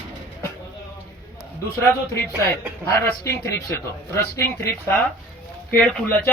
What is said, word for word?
दुसरा जो थ्रिप्स आहे हा रस्टिंग थ्रिप्स येतो. रस्टिंग थ्रिप्स हा केळफुलाच्या